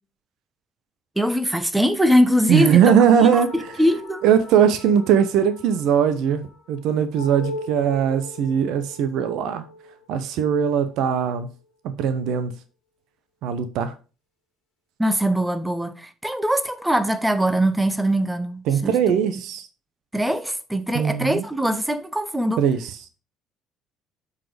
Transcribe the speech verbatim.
Eu vi faz tempo já, inclusive, tô assistindo. Eu tô, acho que no terceiro episódio. Eu tô no episódio que a, Ci- a Cirilla, a Cirilla tá aprendendo a lutar. Nossa, é boa, boa. Tem duas temporadas até agora, não tem, se eu não me engano. Tem Se eu estou... três. Três? Tem três? É três Uhum. ou duas? Eu sempre me confundo. Três.